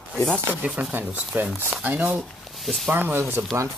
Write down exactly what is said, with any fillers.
They've asked of different kind of strengths. I know the sperm whale has a blunt